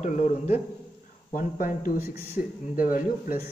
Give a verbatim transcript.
load வந்து one point two six இந்த value plus